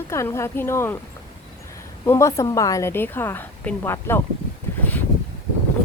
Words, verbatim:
กันค่ะพี่น้องมุมบ่สบายเลยเด้ค่ะเป็นวัดแล้ว